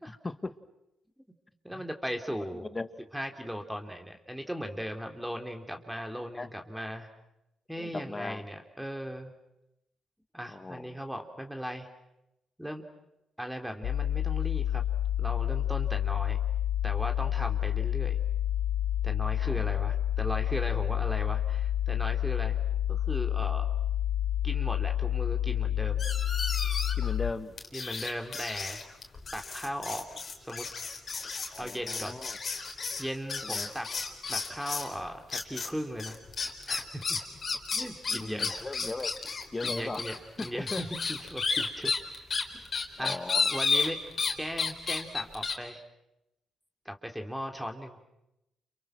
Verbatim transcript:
แล้วมันจะไปสู่ เหมือน เหมือนเดิม สิบห้า กิโลตอนไหนเนี่ย อันนี้ก็เหมือนเดิมครับ โลหนึ่งกลับมา โลหนึ่งกลับมา เอ๊ ยเดินกลับังมไงา เนี่ย เออ อะ โอ้โทางนี้เขฮ าบอกไม่เป็นไร เริ่ม อะไรแบบเนี้ยมันไม่ต้องรีบครับ เราเริ่มต้นแต่น้อย แต่ว่าต้องทำไปเรื่อย ๆ แต่น้อยคืออะไรวะ แต่น้อยคืออะไร ผมว่าอะไรวะ แต่น้อยคืออะไร ก็คือ เอ่อ กินหมดแหละ ทุกมื้อกินเหมือนเดิม กินเหมือนเดิม กินเหมือนเดิม แต่ตักข้าวออก สมมุติ เอาเย็นก่อน อ๋อ เย็นใช่ไหม? ผมตัก ตักข้าว เอ่อ ทัพพีครึ่งเลยนะ กินเยอะ เริ่มเยอะไป เยอะไปหรือเปล่า? กินเยอะ กินเยอะ กินเยอะ กินเยอะ ออะ ๋อ วันนี้ไม่ แกล้ง แกล้งตักออกไป กลับไปใส่หม้อช้อนหนึ่ง